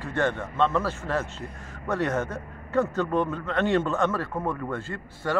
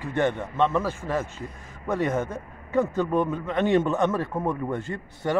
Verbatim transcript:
حدانا، ما عمرنا شفنا هذا الشيء، ولهذا كنطلبوا من المعنيين بالامر يقوموا بالواجب. السلام